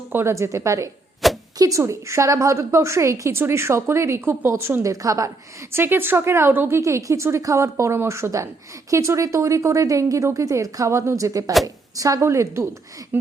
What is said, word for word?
করা যেতে পারে। খিচুড়ি সারা ভারতবর্ষে এই খিচুড়ি সকলেরই খুব পছন্দের খাবার। চিকিৎসকেরা রোগীকে খিচুড়ি খাওয়ার পরামর্শ দেন। খিচুড়ি তৈরি করে ডেঙ্গি রোগীদের খাওয়ানো যেতে পারে। ছাগলের দুধ